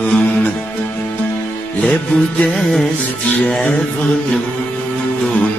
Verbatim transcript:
Lebudez drzewnu